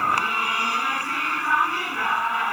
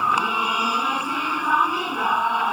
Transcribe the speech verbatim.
(no speech)